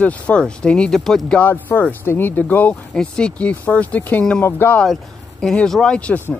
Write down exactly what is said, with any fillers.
Jesus first. They need to put God first. They need to go and seek ye first the kingdom of God in his righteousness.